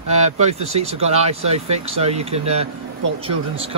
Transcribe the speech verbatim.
Uh, both the seats have got ISOFIX, so you can uh, bolt children's